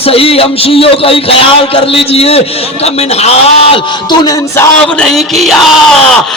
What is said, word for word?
सही हमशियों का ही ख्याल कर लीजिए। का मिनहाल तूने इंसाफ नहीं किया,